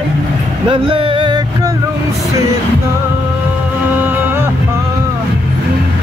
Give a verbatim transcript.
nalekalungsit na.